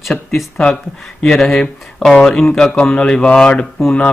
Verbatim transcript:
छत्तीस तक ये रहे। और इनका कम्युनल अवार्ड पूना